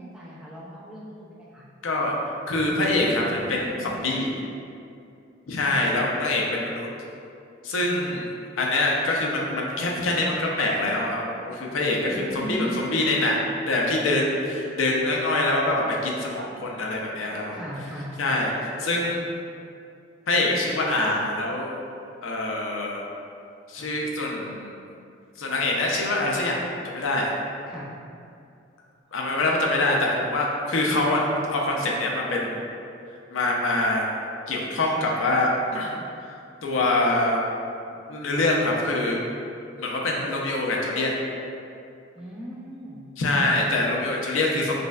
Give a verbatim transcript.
ใจค่ะลองเล่าเรื่องนี้ได้ไหมคะก็คือพระเอกครับจะเป็นซอมบี้ใช่แล้วพระเอกเป็นมนุษย์ซึ่งอันเนี้ยก็คือมันมันแค่แค่นี้มันก็แปลกแล้วอะคือพระเอกก็คือซอมบี้แบบซอมบี้ในหนังแบบที่เดินเดินเงื้อง่อยแล้วก็ไปกินสมองคนอะไรแบบเนี้ยครับค่ะค่ะใช่ซึ่งพระเอกชื่อว่าอาแล้วเอ่อชื่อส่วนส่วนนางเอกเนี่ยชื่อว่าอะไรสักอย่างจำไม่ได้ ค่ะอ่าไม่ได้ว่าจะไม่ได้แต่ผมว่าคือเขาเอาคอนเซ็ปต์เนี้ยมาเป็นมามาเกี่ยวข้องกับว่าตัวเนื้อเรื่องครับคือเหมือนว่าเป็นโรมิโอกับจูเลียตอืมใช่แต่โรมิโอกับจูเลียตคือสม